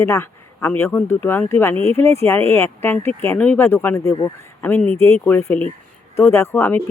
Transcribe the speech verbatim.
না আমি যখন দুটো আংটি বানিয়ে ফেলেছি আর এই একটা আংটি কেনই বা দোকানে দেবো, আমি নিজেই করে ফেলি। তো দেখো আমি